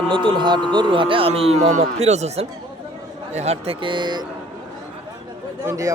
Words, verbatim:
নতুন হাট গরুর হাটে আমি মোহাম্মদ ফিরোজ হোসেন। এই হাট থেকে ইন্ডিয়া